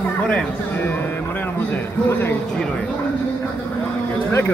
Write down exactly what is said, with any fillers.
Moreno, eh, Moreno Mosè, cos'è il giro? È?